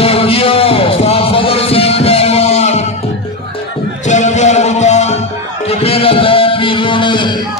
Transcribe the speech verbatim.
Tokyo, Salvador champion, champion होता, कितने लड़ते हैं